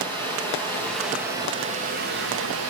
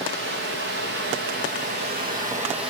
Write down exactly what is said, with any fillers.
(no speech)